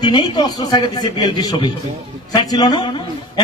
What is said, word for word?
তিনিই তো অস্ত্র ছাড়া দিছে বিএলটির ছবি, স্যার ছিল না?